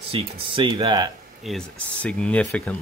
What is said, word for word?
So you can see that is significantly